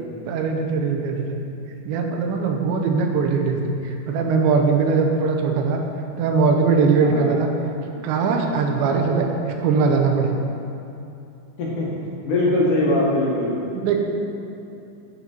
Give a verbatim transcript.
पहले टीचर ये कहते थे यार, पता मतलब वो दिन ना गोल्डन डेज थे। पता है मैं मॉर्निंग में ना जब थोड़ा छोटा था तो मैं मॉर्निंग में डेली वेट करता था कि काश आज बारिश में स्कूल ना जाना पड़े। बिल्कुल सही बात, बिल्कुल। देख